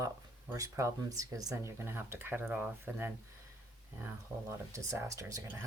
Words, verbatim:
worse problems, because then you're going to have to cut it off, and then yeah, a whole lot of disasters are going to happen.